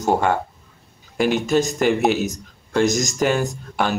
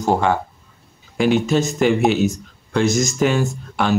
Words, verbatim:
for her. And the third step here is persistence and